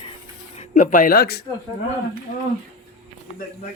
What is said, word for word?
Napilox?